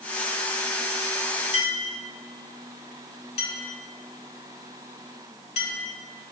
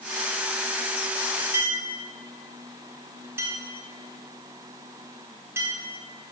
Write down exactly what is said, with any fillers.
(no speech)